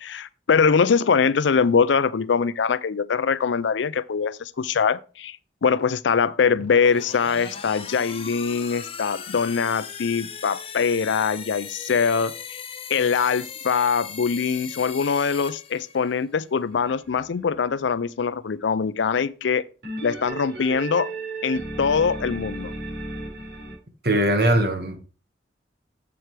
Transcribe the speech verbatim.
Pero algunos exponentes del dembow de la República Dominicana que yo te recomendaría que pudieras escuchar, bueno, pues está La Perversa, está Yailin, está Donati, Papera, Yaisel, El Alfa, Bulín, son algunos de los exponentes urbanos más importantes ahora mismo en la República Dominicana y que la están rompiendo en todo el mundo. Qué genial.